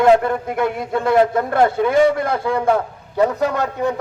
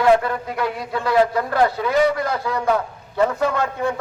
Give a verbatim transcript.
ಅಭಿವೃದ್ಧಿಗೆ ಈ ಜಿಲ್ಲೆಯ ಜನರ ಶ್ರೇಯೋಭಿಲಾಷೆಯಿಂದ ಕೆಲಸ ಮಾಡ್ತೀವಿ ಅಂತ